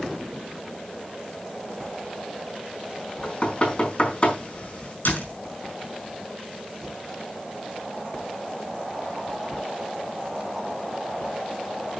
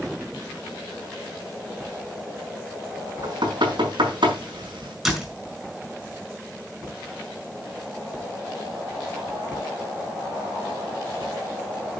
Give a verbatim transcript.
(no speech)